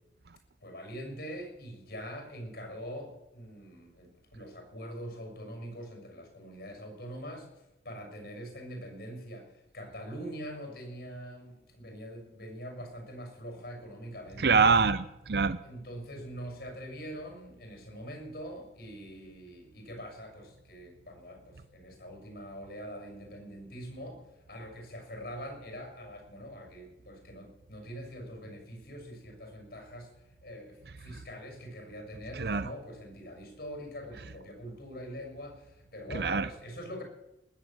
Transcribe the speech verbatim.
fue valiente y ya encargó mmm, los acuerdos autonómicos entre las comunidades autónomas para tener esta independencia. Cataluña no tenía, venía, venía bastante más floja económicamente, Claro, claro. entonces no se atrevieron en ese momento y, y ¿qué pasa? Pues que cuando, pues, en esta última oleada de independentismo a lo que se aferraban era a, bueno, a que, pues, que no, no tiene ciertos beneficios y ciertas ventajas eh, fiscales que querría tener, Claro, ¿no? Pues entidad histórica, con su propia cultura y lengua, pero bueno, claro. es- eso es lo que